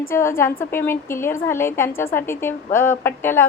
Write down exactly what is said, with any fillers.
ज्यांचं ज्यांचं payment clear झालं आहे त्यांच्यासाठी ते पट्ट्या लाव